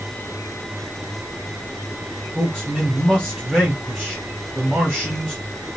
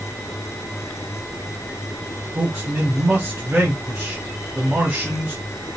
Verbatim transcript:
Spokesman must vanquish the Martians